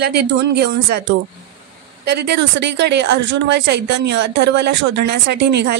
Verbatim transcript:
तिथून घेऊन जातो. तर इथे दुसरीकडे अर्जुन व चैतन्य अथर्वला शोधण्यासाठी निघाले